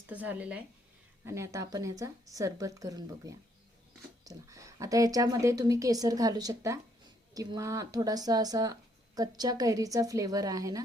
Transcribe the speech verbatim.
झालेला आहे आणि आता आपण याचा सरबत करून बघूया. चला, आता याच्यामध्ये तुम्ही केसर घालू शकता किंवा थोडासा असा कच्च्या कैरीचा फ्लेवर आहे ना